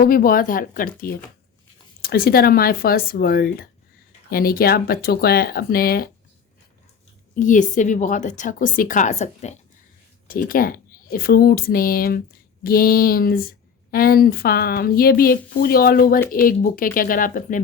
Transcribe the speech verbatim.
वो भी बहुत हेल्प करती है। इसी तरह माय फर्स्ट वर्ल्ड, यानी कि आप बच्चों को अपने ये इससे भी बहुत अच्छा कुछ सिखा सकते हैं, ठीक है। Fruits name, games and farm, ये भी एक पूरी ऑल ओवर एक बुक है कि अगर आप अपने